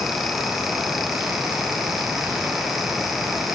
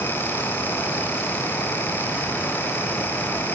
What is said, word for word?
(no speech)